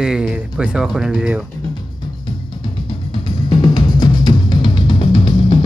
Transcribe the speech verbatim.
después abajo en el video.